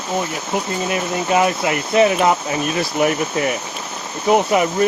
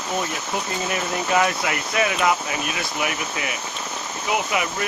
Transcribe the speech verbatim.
all your cooking and everything goes, so you set it up and you just leave it there. It's also really